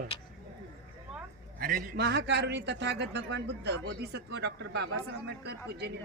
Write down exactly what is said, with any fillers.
महाकारुणी तथागत भगवान बुद्ध, बोधिसत्व डॉक्टर बाबासाहेब आंबेडकर, पूज्य